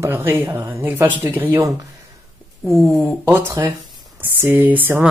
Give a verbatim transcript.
un élevage de grillons ou autre, hein, c'est vraiment